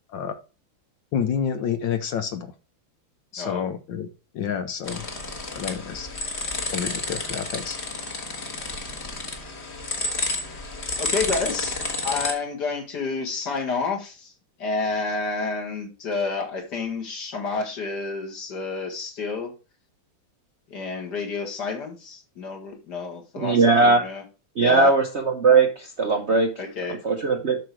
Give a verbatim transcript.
uh, conveniently inaccessible. So oh. yeah, so anyways, I'll leave it there for now. Thanks. Okay, guys, I'm going to sign off, and uh, I think Shamash is uh, still in radio silence. No, no philosophy. Yeah, no. yeah, we're still on break. Still on break. Okay, unfortunately.